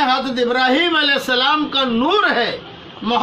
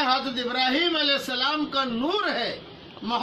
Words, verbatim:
हज़रत इब्राहीम अलैहिस्सलाम का नूर है।